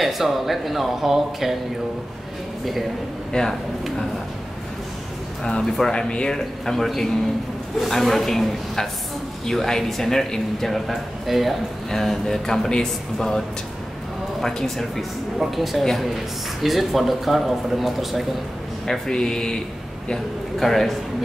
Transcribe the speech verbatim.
Okay, so let me know how can you behave. Yeah. Uh, uh, before I'm here, I'm working. I'm working as U I designer in Jakarta. Yeah. And the company is about parking service. Parking service. Yeah. Is it for the car or for the motorcycle? Every yeah car.